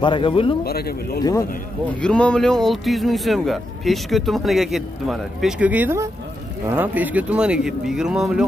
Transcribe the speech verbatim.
Baraka bo'ldimi? Baraka bo'ldi. Demak, yigirma million olti yuz ming so'mga Peshko tumaniga ketdi mana. Peshkoga edimi? Aha, Peshko tumaniga ketdi. yigirma million